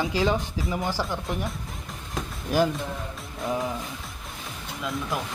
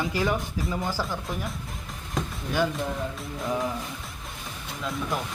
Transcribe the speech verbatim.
Ang kilo, tignan mo sa karton niya. Yan. Uh, Ilan na to?